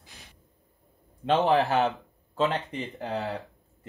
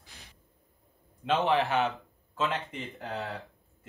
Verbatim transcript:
Now I have connected uh,